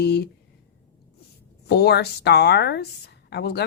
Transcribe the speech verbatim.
four stars. I was gonna